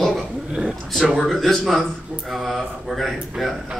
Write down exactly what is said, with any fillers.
So we're this month uh, we're going to uh,